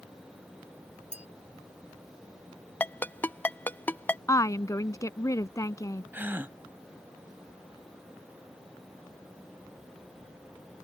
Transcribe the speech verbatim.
I am going to get rid of BankAid.